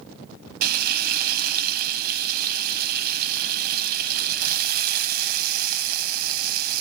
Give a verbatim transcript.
(no speech)